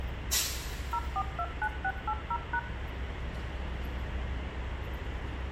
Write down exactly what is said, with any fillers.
(no speech)